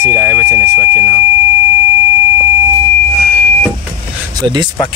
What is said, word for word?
See that everything is working now. So this package